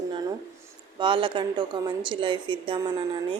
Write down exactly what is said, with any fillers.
ఉన్నాను. వాళ్ళకంటూ ఒక మంచి లైఫ్ ఇద్దామనని